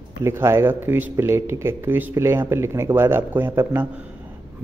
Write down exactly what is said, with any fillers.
लिखा आएगा quiz play, ठीक है। क्विज प्ले यहाँ पे लिखने के बाद आपको यहाँ पे अपना